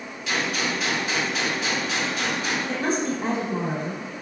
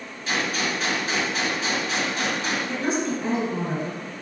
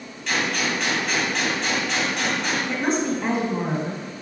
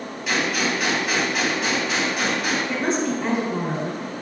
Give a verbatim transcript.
It must be added, moreover,